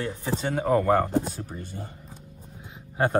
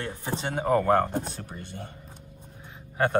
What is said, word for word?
It fits in. Oh wow, that's super easy. I thought